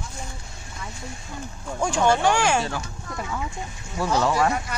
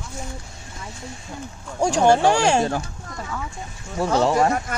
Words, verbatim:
Ôi chó nè. Buông cả lỗ quá.